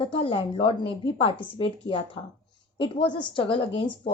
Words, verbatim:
तथा लैंडलॉर्ड ने भी पार्टिसिपेट किया था। It was a struggle against